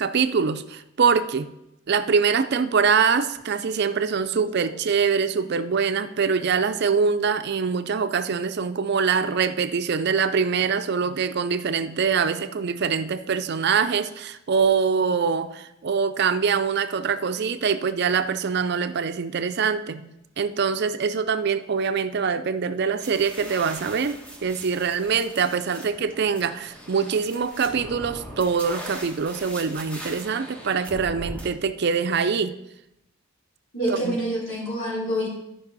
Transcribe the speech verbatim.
capítulos, porque las primeras temporadas casi siempre son súper chéveres, súper buenas, pero ya la segunda en muchas ocasiones son como la repetición de la primera, solo que con diferentes, a veces con diferentes personajes o, o cambia una que otra cosita y pues ya a la persona no le parece interesante. Entonces eso también obviamente va a depender de la serie que te vas a ver, que si realmente a pesar de que tenga muchísimos capítulos, todos los capítulos se vuelvan interesantes para que realmente te quedes ahí. Y es que mira, yo tengo algo y